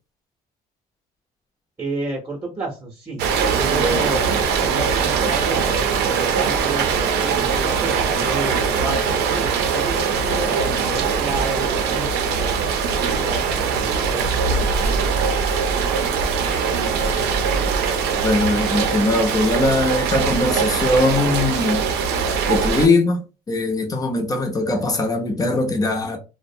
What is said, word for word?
Eh, a corto plazo, sí. Yo tengo una temporada interesante, eh, hace cuatro, cinco años, eh, ya es como que eh, algo diferente. Bueno, mi estimado, que ya la- esta conversación concluimos. En estos momentos me toca pasar a mi perro que ya